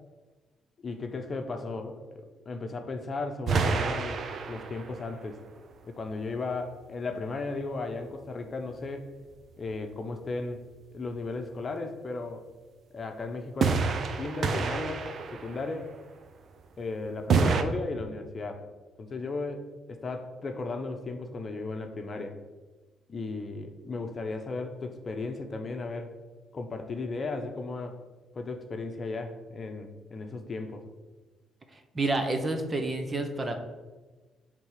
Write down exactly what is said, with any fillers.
¿Y qué crees que me pasó? Empecé a pensar sobre los tiempos antes, de cuando yo iba en la primaria. Digo, allá en Costa Rica no sé eh, cómo estén los niveles escolares, pero acá en México hay quinta, secundaria, eh, la preparatoria y la universidad. Entonces yo estaba recordando los tiempos cuando yo iba en la primaria y me gustaría saber tu experiencia también, a ver, compartir ideas de cómo fue tu experiencia allá en, en esos tiempos. Mira, esas experiencias para